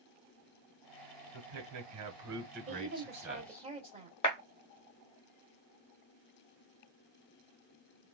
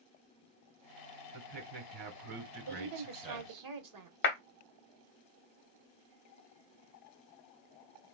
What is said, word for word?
The picnic had proved a great success. They even restored the carriage lamp.